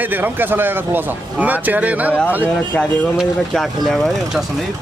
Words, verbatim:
देख रहा हूँ कैसा लगेगा थोड़ा सा मैं चेहरे ना क्या देखो मुझे क्या खिलाएगा अच्छा समीर।